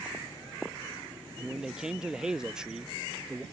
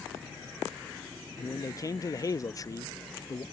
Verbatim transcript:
And when they came to the hazel tree, the